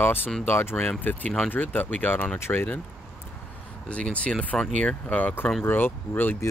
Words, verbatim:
Awesome Dodge Ram fifteen hundred that we got on a trade-in. As you can see in the front here, uh, chrome grille, really beautiful.